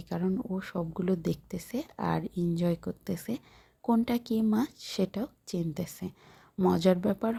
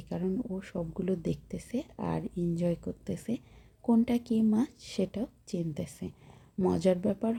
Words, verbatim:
কারণ ও সবগুলো দেখতেছে আর এনজয় করতেছে, কোনটা কী মাছ সেটাও চিনতেছে। মজার ব্যাপার